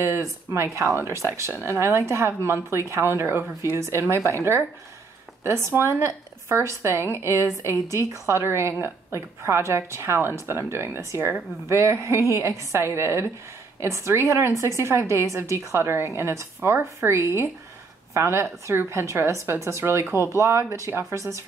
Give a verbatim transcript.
is my calendar section, and I like to have monthly calendar overviews in my binder. This one, first thing, is a decluttering like project challenge that I'm doing this year. Very excited. It's three hundred sixty-five days of decluttering, and it's for free. Found it through Pinterest, but it's this really cool blog that she offers this